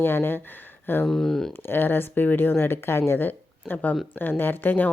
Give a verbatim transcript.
ഞാൻ recipe video ഒന്നും എടുക്കാഞ്ഞത്. അപ്പം നേരത്തെ ഞാൻ